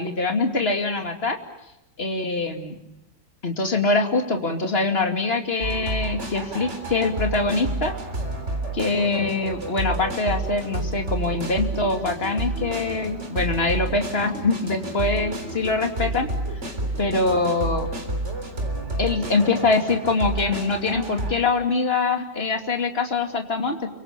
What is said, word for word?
literalmente la iban a matar. eh, entonces no era justo, pues entonces hay una hormiga que, que es Flick, que es el protagonista, que, bueno, aparte de hacer, no sé, como inventos bacanes que, bueno, nadie lo pesca, después sí lo respetan, pero él empieza a decir como que no tienen por qué las hormigas eh, hacerle caso a los saltamontes.